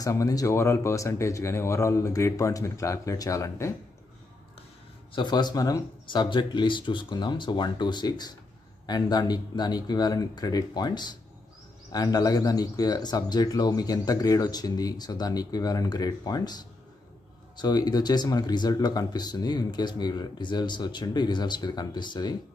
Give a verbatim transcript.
సంబంధించి overall percentage కానీ overall grade points మీరు క్యాల్కులేట్ చేయాలంటే సో ఫస్ట్ మనం సబ్జెక్ట్ లిస్ట్ చూసుకుందాం. So one two six and దాని దాని ఈక్వివాలెంట్ క్రెడిట్ పాయింట్స్ అండ్ అలాగే దాని ఈక్వి సబ్జెక్ట్లో మీకు ఎంత గ్రేడ్ వచ్చింది సో దాని ఈక్వివాలెంట్ గ్రేడ్ పాయింట్స్. సో ఇది వచ్చేసి మనకు రిజల్ట్లో కనిపిస్తుంది. ఇన్ కేస్ మీరు రిజల్ట్స్ వచ్చింటే ఈ రిజల్ట్స్ ఇది కనిపిస్తుంది.